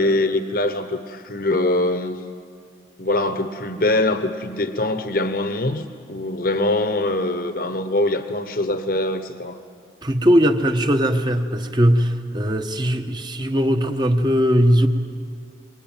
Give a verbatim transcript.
les, les plages un peu plus, euh, voilà, un peu plus belles, un peu plus détentes, où il y a moins de monde, ou vraiment euh, un endroit où il y a plein de choses à faire, et cetera. Plutôt, il y a plein de choses à faire parce que euh, si je, si je me retrouve un peu isolé